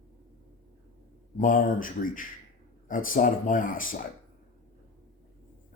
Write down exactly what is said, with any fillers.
My arms reach outside of my eyesight.